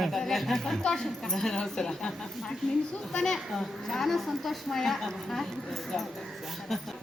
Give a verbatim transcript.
సంతోషం నేను చూస్తానే చాలా సంతోషమయ్యా.